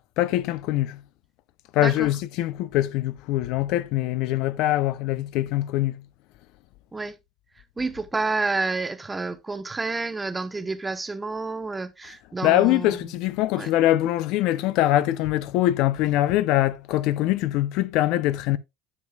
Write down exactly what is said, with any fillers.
Pas quelqu'un de connu. Enfin, je D'accord. cite Tim Cook parce que du coup, je l'ai en tête, mais, mais j'aimerais pas avoir l'avis de quelqu'un de connu. Ouais. Oui, pour pas euh, être euh, contraint euh, dans tes déplacements, euh, Bah oui, parce dans... que typiquement, quand tu Ouais. vas à la boulangerie, mettons, t'as raté ton métro et t'es un peu énervé, bah quand t'es connu, tu peux plus te permettre d'être énervé.